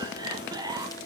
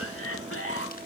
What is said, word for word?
(no speech)